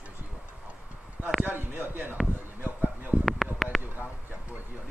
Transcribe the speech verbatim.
学习网。那家里没有电脑的也没有关没有没有关系，我刚刚讲过，已经有